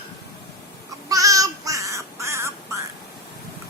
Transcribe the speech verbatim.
(no speech)